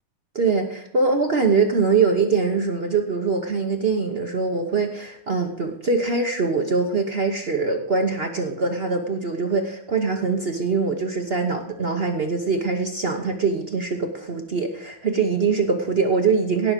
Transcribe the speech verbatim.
对，我我感觉可能有一点是什么，就比如说我看一个电影的时候，我会呃，比如最开始我就会开始观察整个它的布局，我就会观察很仔细，因为我就是在脑脑海里面就自己开始想，它这一定是个铺垫，它这一定是个铺垫，我就已经开始